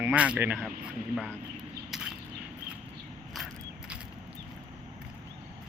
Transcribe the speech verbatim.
มากเลยนะครับอันนี้บาง